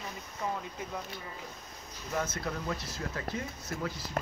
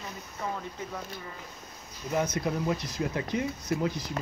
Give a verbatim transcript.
En écoutant l'épée de Wario aujourd'hui. Eh ben, c'est quand même moi qui suis attaqué, c'est moi qui suis